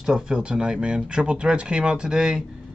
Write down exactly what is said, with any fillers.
Stuff filled tonight, man. Triple Threats came out today.